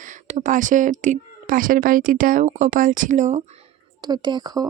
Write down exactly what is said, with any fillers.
তো পাশের পাশের বাড়িটিতেও কপাল ছিল। তো দেখো